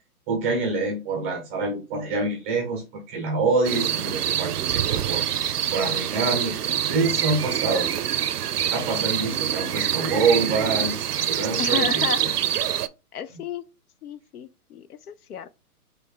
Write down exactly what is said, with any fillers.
o que alguien le dé por lanzar algo por allá bien lejos, porque la odie, simplemente para que esté por, por, por arruinarlo. Eso ha pasado. Ha pasado incluso, me han puesto bombas, me han puesto incluso. Eh, Sí, sí, sí, sí, eso es cierto.